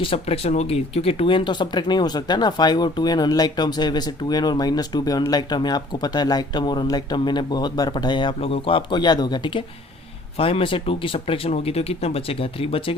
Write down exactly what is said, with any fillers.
की सब्ट्रैक्शन होगी, क्योंकि टू एन तो सब्ट्रैक्ट नहीं हो सकता ना, फाइव और टू एन अनलाइक टर्म्स है, वैसे टू एन और माइनस टू भी अनलाइक टर्म है, आपको पता है लाइक टर्म और अनलाइक टर्म मैंने बहुत बार पढ़ाया है आप लोगों को, आपको याद होगा, ठीक है। फाइव में से टू की सब्ट्रैक्शन होगी तो कितना बचेगा, थ्री बचेगा।